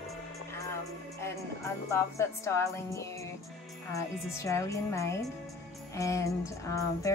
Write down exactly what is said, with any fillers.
Um, and I love that Styling You uh, is Australian made and um, very